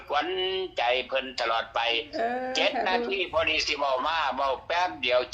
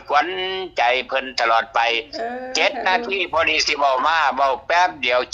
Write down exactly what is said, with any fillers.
ขวัญใจเพิ่นตลอดไปเจ็ดนาทีพอดีสิเบามาเบาแป๊บเดียว